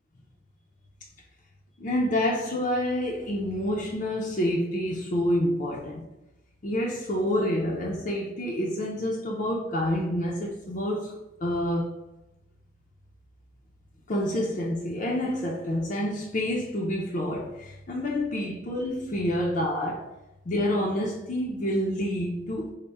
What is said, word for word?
And that's why emotional safety is so important. Yet so rare. And safety isn't just about kindness, it's about uh, consistency and acceptance and space to be flawed. And when people fear that, their honesty will lead to